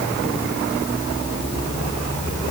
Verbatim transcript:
(no speech)